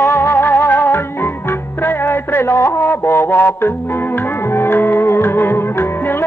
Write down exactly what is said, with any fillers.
ត្រីអើយត្រីឡោបវពិន